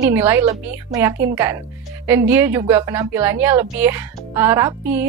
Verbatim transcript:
dinilai lebih meyakinkan. Dan dia juga penampilannya lebih uh, rapi,